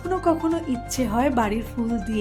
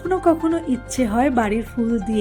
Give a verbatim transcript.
কখনো কখনো ইচ্ছে হয় বাড়ির ফুল দিয়ে